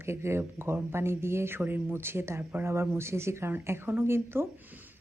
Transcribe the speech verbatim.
গরম পানি দিয়ে শরীর মুছিয়ে তারপর আবার মুছিয়েছি, কারণ এখনও কিন্তু